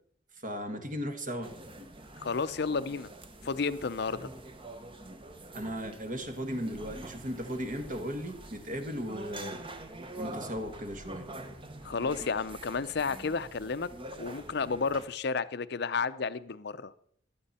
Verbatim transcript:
فما تيجي نروح سوا. خلاص يلا بينا. فاضي امتى النهارده؟ انا يا باشا فاضي من دلوقتي، شوف انت فاضي امتى وقول لي نتقابل و... ونتسوق كده شويه. خلاص يا عم، كمان ساعة كده هكلمك، وممكن ابقى بره في الشارع، كده كده هعدي عليك بالمرة.